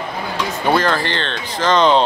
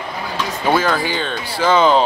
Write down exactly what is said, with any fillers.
And we are here, so